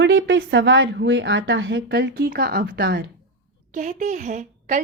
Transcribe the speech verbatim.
घोड़े पे सवार हुए आता है कल्कि का अवतार। कहते हैं